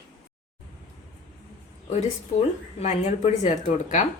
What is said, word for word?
ഒരു സ്പൂൺ മഞ്ഞൾപ്പൊടി ചേർത്ത് കൊടുക്കാം.